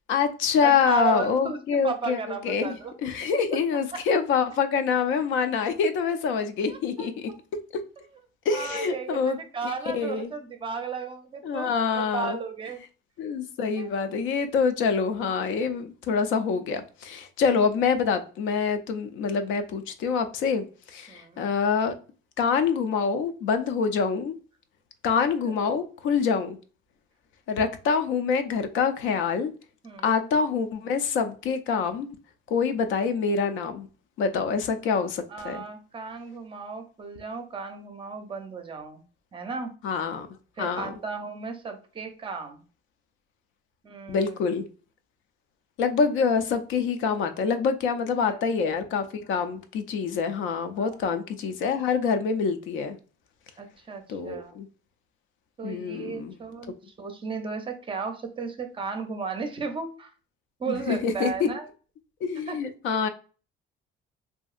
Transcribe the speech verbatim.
अच्छा, बट उसके ओके, पापा ओके, का नाम ओके। बता दो। उसके पापा का नाम है मना, ये तो मैं समझ गई। हाँ, क्या क्या मैंने कहा ना, ओके। थोड़ा सा दिमाग लगाओगे तो बता हाँ, लोगे। सही बात है, ये तो चलो, हाँ ये थोड़ा सा हो गया। चलो अब मैं बता, मैं तुम मतलब मैं पूछती हूँ आपसे। हम्म। आ, कान घुमाओ बंद हो जाऊं, कान घुमाओ खुल जाऊं, रखता हूँ मैं घर का ख्याल, हम्म। आता हूँ मैं सबके काम, कोई बताए मेरा नाम। बताओ ऐसा क्या हो सकता है। आ, कान घुमाओ खुल जाऊं, कान घुमाओ बंद हो जाऊं, है ना? हाँ। फिर हाँ, आता हूं मैं सबके काम। हम्म। बिल्कुल। लगभग अ, सबके ही काम आता है, लगभग क्या मतलब आता ही है यार, काफी काम की चीज है, हाँ बहुत काम की चीज है, हर घर में मिलती है। अच्छा तो अच्छा। तो ये हम्म जो तो सोचने दो, ऐसा क्या हो सकता है इसके कान घुमाने से वो खुल सकता है ना? हाँ,